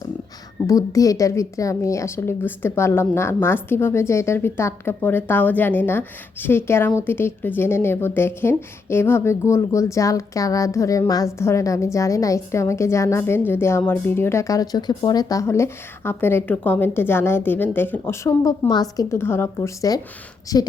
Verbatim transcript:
বুদ্ধি এটার ভিতরে আমি আসলে বুঝতে পারলাম না। আর মাছ কীভাবে যে এটার ভিতরে আটকা পড়ে তাও জানি না, সেই কেরামতিটা একটু জেনে নেব। দেখেন এভাবে গোল গোল জাল কারা ধরে মাছ ধরেন আমি জানি না, একটু আমাকে জানাবেন। যদি আমার ভিডিওটা কারো চোখে পড়ে তাহলে আপনারা একটু কমেন্টে জানাই দেবেন। দেখেন অসম্ভব মাছ কিন্তু ধরা পড়ছে সেটা